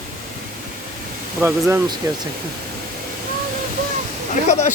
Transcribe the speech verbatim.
Bura güzelmiş gerçekten. Arkadaş